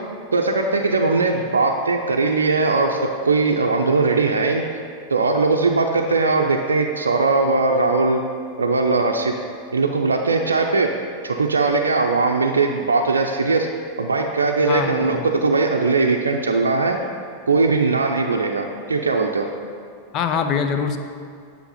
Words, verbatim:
तो ऐसा करते हैं कि जब हमने बातें कर ही ली है और सब कोई हम दोनों रेडी हैं, तो और लोगों से भी बात करते हैं और देखते हैं कि सौरभ और राहुल, प्रबल और हर्षित इन लोग को बुलाते हैं चाय पे, छोटू चाय वाले क्या, वहाँ मिलके बात हो जाए सीरियस। और भाई कह दे हाँ हमको तो भाई अगले वीकेंड चलना है, कोई भी ना नहीं बोलेगा, क्यों क्या बोलते हो? हाँ हाँ भैया जरूर।